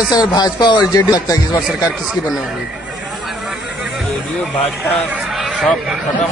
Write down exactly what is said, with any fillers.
Sir Bhajpa और JDU लगता है कि इस बार सरकार किसकी बनने वाली है? जेडीयू भाजपा सब खत्म